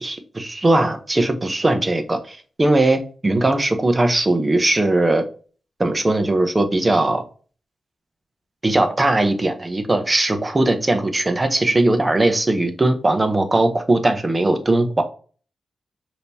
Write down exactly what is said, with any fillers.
不算，其实不算这个，因为云冈石窟它属于是怎么说呢？就是说比较比较大一点的一个石窟的建筑群，它其实有点儿类似于敦煌的莫高窟，但是没有敦煌。